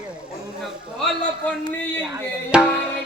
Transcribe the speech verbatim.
பொன்ன போல பொண்ணு இங்கே யாரை